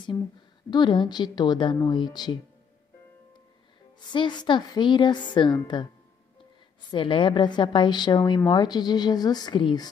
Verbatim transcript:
durante toda a noite. Sexta-feira Santa. Celebra-se a paixão e morte de Jesus Cristo.